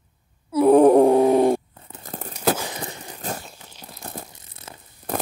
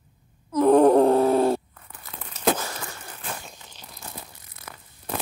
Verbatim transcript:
(no speech)